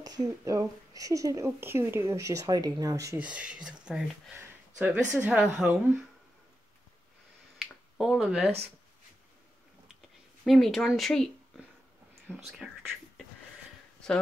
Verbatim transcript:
Cute though. She's a little cutie. Oh, she's hiding now. She's she's afraid. So this is her home. All of this. Mimi, do you want a treat? I'm not scared of treat.